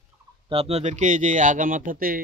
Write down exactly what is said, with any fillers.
তো আপনাদেরকে এই যে আগামাথাতে